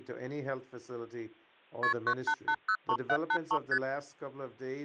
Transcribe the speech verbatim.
to any health facility or the ministry. The developments of the last couple of days